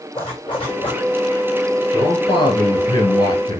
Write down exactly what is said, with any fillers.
Your father was him watching.